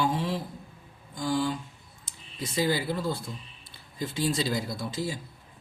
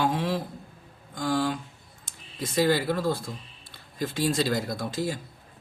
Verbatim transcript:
हूँ किससे डिवाइड करूँ दोस्तों, फिफ्टीन से डिवाइड करता हूँ, ठीक है।